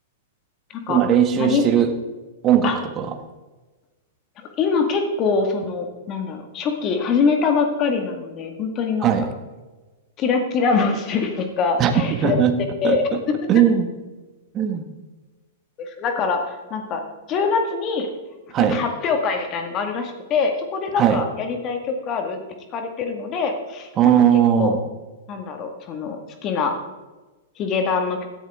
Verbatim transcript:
今なんか、練習して何る音楽とあ、かは。なんか今結構その、なんだろう、初期始めたばっかりなので、本当にまだ、はい。キラキラ星とかやってて、です。だから、なんか、じゅうがつに、なんかはい。発表会みたいなのがあるらしくて、そこでなんはい。かやりたい曲あるって聞かれてるので、あなんか結構、あ。なんだろう、その好きなヒゲダンの